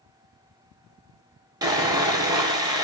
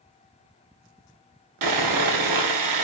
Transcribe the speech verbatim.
(no speech)